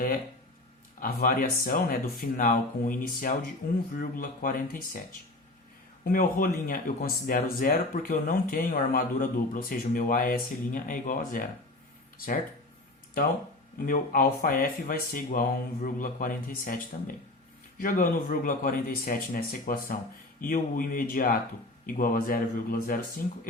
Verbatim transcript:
é a variação, né, do final com o inicial de um vírgula quarenta e sete. O meu Rho' eu considero zero porque eu não tenho armadura dupla, ou seja, o meu A S' é igual a zero, certo? Então, o meu alfa F vai ser igual a um vírgula quarenta e sete também. Jogando o vírgula quarenta e sete nessa equação e o imediato igual a zero vírgula zero cinco,